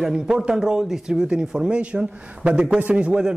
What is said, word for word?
An important role distributing information, but the question is whether